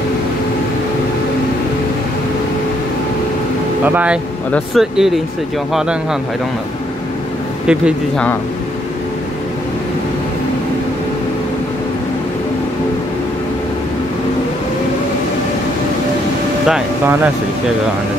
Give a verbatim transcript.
拜拜，我的四一零四九花灯上台东了 ，P P 机场啊。在刚刚在水切割完的。